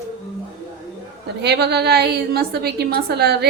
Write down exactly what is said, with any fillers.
तर हे बघा गाईस, मस्तपैकी मसाला